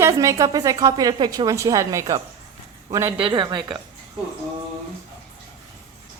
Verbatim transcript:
She has makeup is I copied a picture when she had makeup. When I did her makeup. Uh-uh.